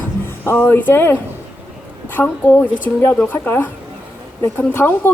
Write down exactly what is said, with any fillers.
어 이제 다음 곡 이제 준비하도록 할까요? 네, 그럼 다음 곡